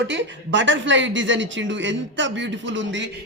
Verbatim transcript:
Butterfly design ఇచ్చిండు, ఎంత beautiful ఉంది.